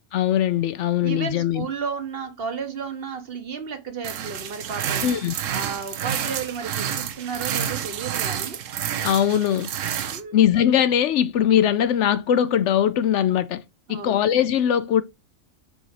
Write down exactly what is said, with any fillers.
అవునండి. అవును. ఈవెన్ నిజమే. స్కూల్లో ఉన్నా, కాలేజ్‌లో ఉన్నా అసలు ఏం లెక్క చేయట్లేదు. మరి పాపం హ్మ్. ఆహ్, ఉపాధ్యాయులు మరి శిక్ష ఇస్తున్నారో లేదో తెలియదు గానీ అవును. హ్మ్. నిజంగానే ఇప్పుడు మీరన్నది నాకు కూడా ఒక డౌటుందనమాట. ఈ అవును. కాలేజీల్లో కూడా